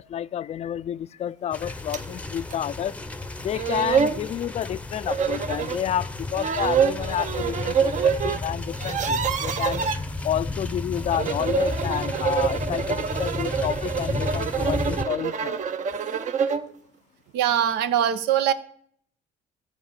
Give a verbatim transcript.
like uh, whenever we discuss the our problems with the others, they can give you the different approach, and they have because the everyone has a different perspective and different things. They can also give you the knowledge and uh, try to discuss this topic and they can provide you solutions. Yeah, and also like